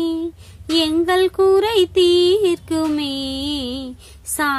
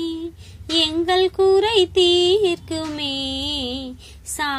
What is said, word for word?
எங்கள் குறை தீர்க்குமே.